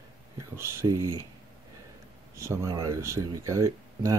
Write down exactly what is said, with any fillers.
you'll see some arrows. Here we go. Now